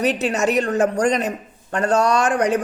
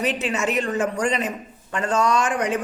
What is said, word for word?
வீட்டின் அருகில் உள்ள முருகனை மனதார வழிபட